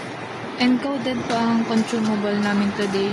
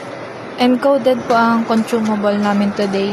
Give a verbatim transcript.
Encoded po ang consumable namin today.